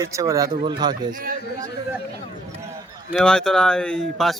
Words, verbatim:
ইচ্ছে করে এত গোল খাওয়া খেয়েছে। নে ভাই তোরা এই পাঁচ